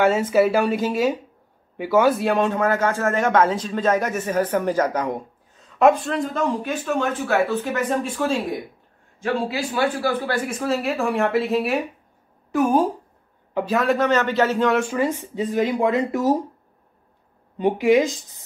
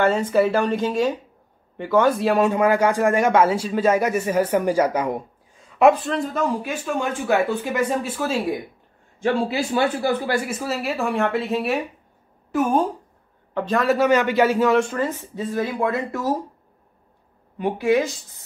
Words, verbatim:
Balance carry down लिखेंगे because ये amount हमारा कहाँ चला जाएगा, बैलेंस शीट में जाएगा, जैसे हर सम में जाता हो। अब स्टूडेंट्स बताओ, मुकेश तो मर चुका है तो उसके पैसे हम किसको देंगे? जब मुकेश मर चुका है उसके पैसे किसको देंगे? तो हम यहाँ पे लिखेंगे टू, अब ध्यान रखना मैं यहाँ पे क्या लिखने वाला हूँ students, this is very important, to Mukesh